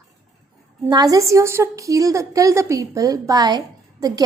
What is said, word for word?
Nazis used to kill the, kill the people by the